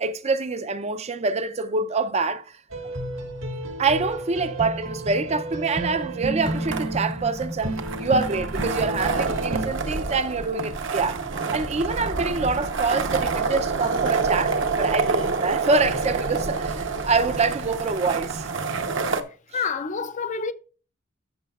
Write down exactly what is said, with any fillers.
expressing his emotion, whether it's a good or bad. I don't feel like, but it was very tough to me, and I really appreciate the chat person, sir. You are great because you are handling things and things, and you're doing it, yeah. And even I'm getting a lot of calls that you can just come for a chat, but I will never accept because I would like to go for a voice. Huh, most probably